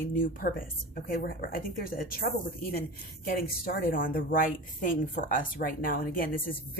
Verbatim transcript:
new purpose. Okay, we're, I think there's a trouble with even getting started on the right thing for us right now. And again, this is